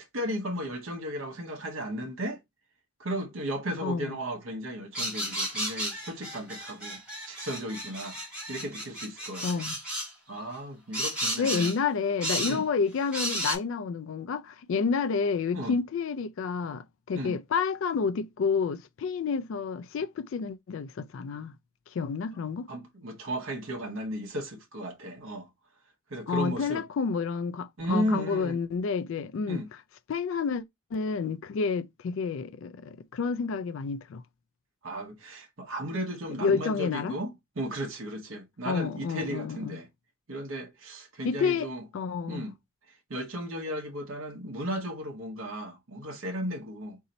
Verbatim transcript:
특별히 이걸 뭐 열정적이라고 생각하지 않는데 그럼 또 옆에서 보기에는 어. 와, 굉장히 열정적이고 굉장히 솔직담백하고 직설적이구나 이렇게 느낄 수 있을 거예요. 어. 아, 왜 그렇군요. 옛날에 나 이런 음, 거 얘기하면은 나이 나오는 건가? 옛날에 여기 음, 김태리가 되게 음. 빨간 옷 입고 스페인에서 씨에프 찍은 적 있었잖아. 기억나? 그런 거? 아, 뭐 정확하게 기억 안 나는데 있었을 것 같아. 어. 그래서 그런 어, 모습. 텔레콤 뭐 이런 과- 어, 음, 광고였는데 이제 음, 음. 스페인 하면은 그게 되게 어, 그런 생각이 많이 들어. 아, 뭐 아무래도 좀 열정의 나라? 낭만적이고, 어, 그렇지, 그렇지. 어, 나는 어, 이태리 어, 어. 같은데. 이런데 굉장히 이태 좀, 어, 음, 열정적이라기보다는 문화적으로 뭔가, 뭔가 세련되고,